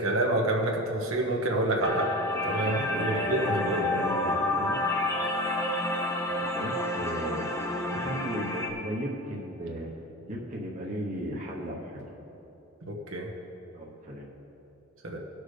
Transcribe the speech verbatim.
تمام، أو أكمل لك التفاصيل ممكن أقول لك عنها. تمام. ده يمكن يمكن يبقى ليه حل او حاجه. اوكي. اه سلام. سلام.